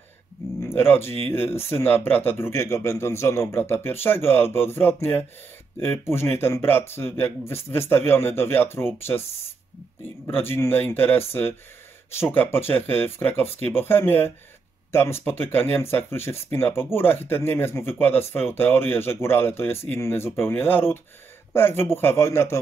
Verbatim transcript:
rodzi syna brata drugiego, będąc żoną brata pierwszego, albo odwrotnie. Później ten brat, jak wystawiony do wiatru przez rodzinne interesy, szuka pociechy w krakowskiej Bohemie. Tam spotyka Niemca, który się wspina po górach i ten Niemiec mu wykłada swoją teorię, że górale to jest inny zupełnie naród. No jak wybucha wojna, to